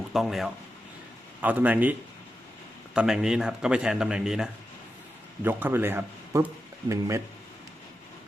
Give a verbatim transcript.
ถูกต้องแล้วเอาตำแหน่งนี้ตำแหน่งนี้นะครับก็ไปแทนตำแหน่งนี้นะยกเข้าไปเลยครับปุ๊บหนึ่งเม็ด